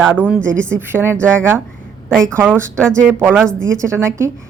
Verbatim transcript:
দারুণ যে রিসেপশনের জায়গা, তাই খরচটা যে পলাশ দিয়েছে এটা নাকি